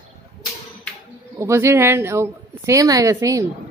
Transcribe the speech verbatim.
Opposite hand, oh, same आएगा same.